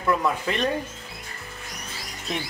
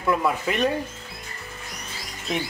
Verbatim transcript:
los marfiles y